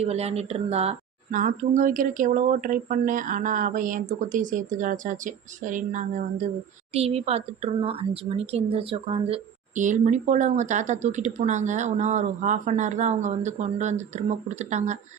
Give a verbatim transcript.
விளையாண்டுட்டு இருந்தா. நான் தூங்க வைக்கிறதுக்கு எவ்வளவோ ட்ரை பண்ணேன். ஆனால் அவள் என் தூக்கத்தையும் சேர்த்து கிடச்சாச்சு. சரின்னு நாங்கள் வந்து டிவி பார்த்துட்டு இருந்தோம். அஞ்சு மணிக்கு எழுந்திரிச்சு உட்காந்து ஏழு மணி போல் அவங்க தாத்தா தூக்கிட்டு போனாங்க. இன்னும் ஒரு ஹாஃப் அன் ஹவர் தான் அவங்க வந்து கொண்டு வந்து திரும்ப கொடுத்துட்டாங்க.